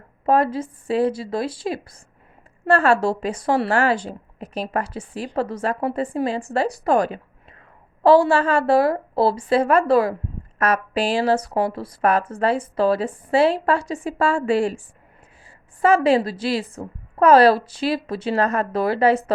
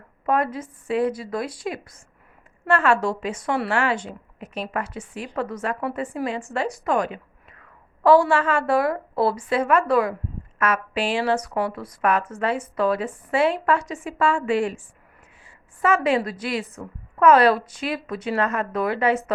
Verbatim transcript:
pode ser de dois tipos. Narrador-personagem é quem participa dos acontecimentos da história. Ou narrador-observador, apenas conta os fatos da história sem participar deles. Sabendo disso, qual é o tipo de narrador da história